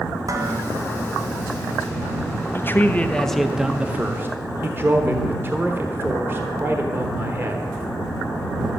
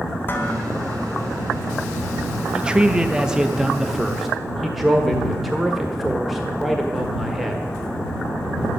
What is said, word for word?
He treated it as he had done the first. He drove it with terrific force right above my head.